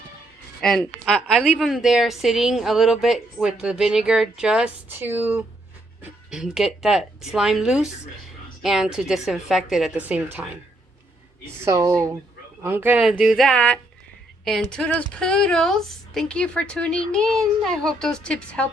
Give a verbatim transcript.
And I, I leave them there sitting a little bit with the vinegar just to get that slime loose and to disinfect it at the same time. So I'm gonna do that. And toodles poodles, thank you for tuning in. I hope those tips help.